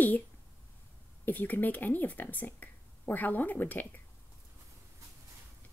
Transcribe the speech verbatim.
see if you can make any of them sink, or how long it would take.